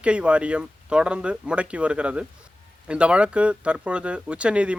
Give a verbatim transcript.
வாரியம் தொடர்ந்து முடக்கி வருகிறது. இந்த வழக்கு தற்பொழுது உச்சநீதிமன்ற